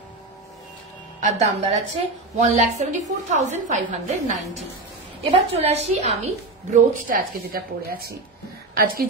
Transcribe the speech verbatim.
আর দাম দাঁড়াচ্ছে one lakh seventy four thousand five hundred ninety. এবার চলে আসি আমি ব্রোচটা আজকে যেটা পরে আছি। আজকে